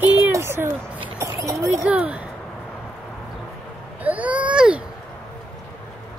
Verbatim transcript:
ear, so here we go. Ugh.